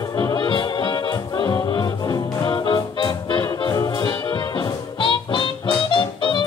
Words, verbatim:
(no speech)